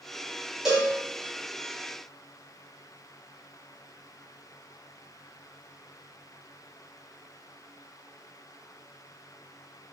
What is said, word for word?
(no speech)